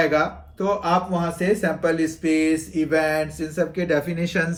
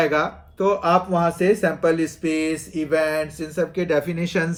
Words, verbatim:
आएगा तो आप वहां से सैंपल स्पेस, इवेंट्स, इन सब के डेफिनेशंस